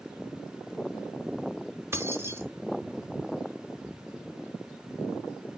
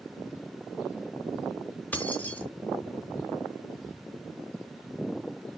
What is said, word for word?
(no speech)